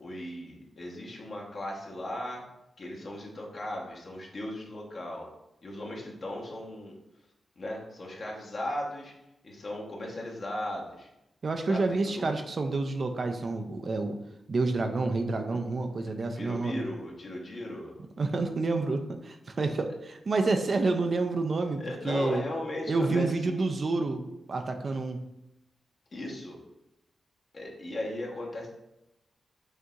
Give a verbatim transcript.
Oi, existe uma classe lá que eles são os intocáveis, são os deuses do local. E os homens tritão são, né, são escravizados e são comercializados. Eu acho que eu já vi esses caras que são deuses locais, são é, o Deus Dragão, Rei Dragão, uma coisa dessa. Miro, Miro, Tiro, Tiro. Eu não lembro. Mas é sério, eu não lembro o nome. Porque não, realmente. Eu vi um vídeo do Zoro atacando um. Isso. É, e aí acontece